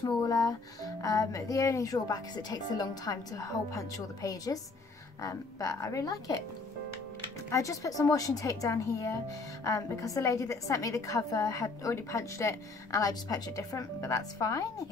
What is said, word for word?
smaller. Um, the only drawback is it takes a long time to hole punch all the pages, um, but I really like it. I just put some washing tape down here um, because the lady that sent me the cover had already punched it and I just punched it different, but that's fine.